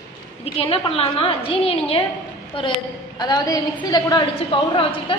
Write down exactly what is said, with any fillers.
இதுக்கு என்ன பண்ணலாம்னா ஜீனியை நீங்கள் ஒரு அதாவது மிக்சியில் கூட அடித்து பவுடராக வச்சுக்கிட்டா